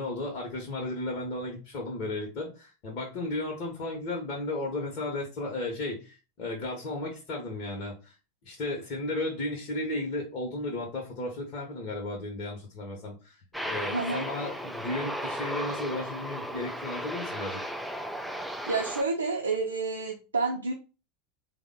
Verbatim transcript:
oldu. Arkadaşım aracılığıyla ben de ona gitmiş oldum böylelikle. Yani baktım düğün ortamı falan güzel. Ben de orada mesela restoran e, şey e, garson olmak isterdim yani. İşte senin de böyle düğün işleriyle ilgili olduğunu duydum. Hatta fotoğrafçılık falan yapıyordun galiba düğünde yanlış hatırlamıyorsam. Ee, sen bana düğün işleriyle nasıl uğraştığını gerektiğini anlatabilir misin böyle? Ya şöyle, e, ben dün